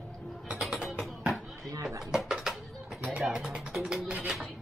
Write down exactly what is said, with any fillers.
Thứ hai bạn dễ đợi thôi.